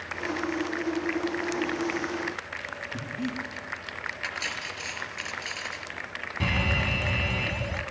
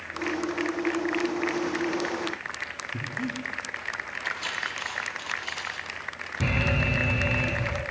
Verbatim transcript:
(no speech)